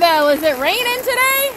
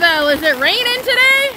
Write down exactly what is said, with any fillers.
Belle, is it raining today?